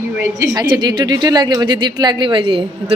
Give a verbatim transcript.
लागली पाहिजे. अच्छा डिटू डिटू लागली म्हणजे दीट लागली पाहिजे.